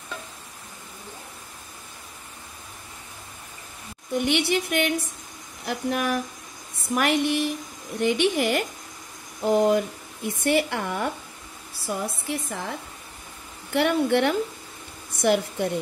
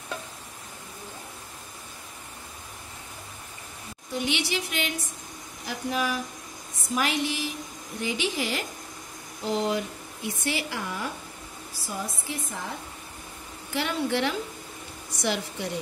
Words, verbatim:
तो लीजिए फ्रेंड्स, अपना स्माइली रेडी है और इसे आप सॉस के साथ गरम गरम सर्व करें।